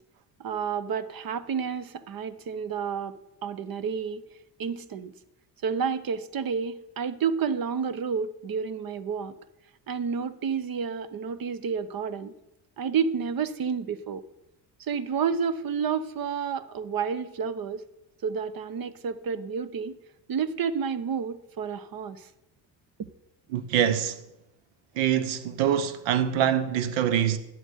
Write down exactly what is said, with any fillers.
Uh, but happiness hides in the ordinary instance. So, like yesterday, I took a longer route during my walk and noticed a, noticed a garden I did never seen before. So it was uh, full of uh, wildflowers. So that unaccepted beauty lifted my mood for a horse. Yes, it's those unplanned discoveries